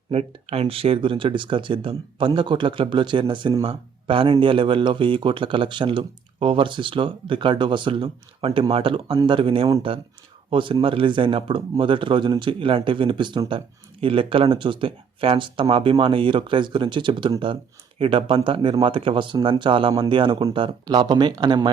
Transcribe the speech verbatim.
Net and share గురించి discuss చేద్దాం. వంద కోట్ల క్లబ్లో చేరిన సినిమా పాన్ ఇండియా లెవెల్లో వెయ్యి కోట్ల కలెక్షన్లు, ఓవర్సీస్లో రికార్డు వసూళ్లు వంటి మాటలు అందరు వినే ఉంటారు. ఓ సినిమా రిలీజ్ అయినప్పుడు మొదటి రోజు నుంచి ఇలాంటివి వినిపిస్తుంటాయి. ఈ లెక్కలను చూస్తే ఫ్యాన్స్ తమ అభిమాన హీరో క్రేజ్ గురించి చెబుతుంటారు. ఈ డబ్బంతా నిర్మాతకే వస్తుందని చాలామంది అనుకుంటారు. లాభమే అనే